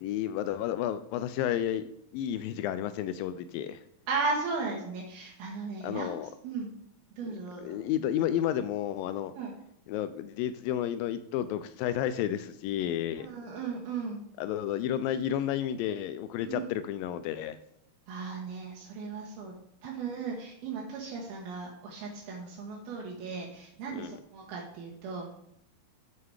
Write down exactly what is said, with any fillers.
えー、まだまだまだ私はいいイメージがありませんで、正直。ああ、そうなんですね。あのね、ラオス、あの、うん。どうぞどうぞ。いいと、今、今でも、あの、はい。の事実上のの一党独裁体制ですし、うんうんうん。あの、いろんな、いろんな意味で遅れちゃってる国なので、ああね、それはそう。多分、今、トシヤさんがおっしゃってたのその通りで、なんでそううん、思うかっていうと、